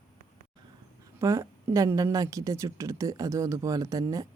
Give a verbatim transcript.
അപ്പോൾ രണ്ടെണ്ണാക്കിയിട്ട് ചുട്ടെടുത്ത് അതും അതുപോലെ തന്നെ